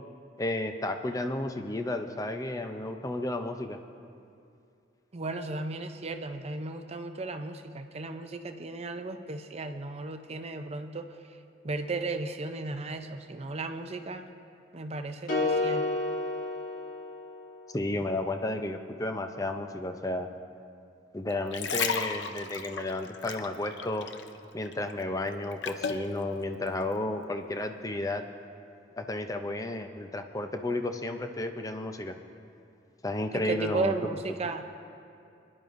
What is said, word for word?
Eh, estaba escuchando musiquita, tú sabes que a mí me gusta mucho la música. Bueno, eso también es cierto, a mí también me gusta mucho la música, es que la música tiene algo especial, no lo tiene de pronto ver televisión ni nada de eso, sino la música me parece especial. Sí, yo me he dado cuenta de que yo escucho demasiada música, o sea, literalmente desde que me levanto hasta que me acuesto, mientras me baño, cocino, mientras hago cualquier actividad, hasta mientras voy en el transporte público, siempre estoy escuchando música. O sea, es ¿Y qué increíble lo tipo de mucho que escucho. música,